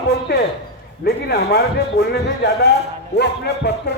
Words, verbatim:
बोलते हैं, लेकिन हमारे से बोलने से ज्यादा वो अपने पत्र